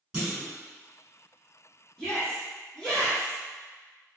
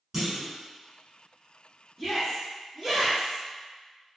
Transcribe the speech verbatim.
Yes! Yes!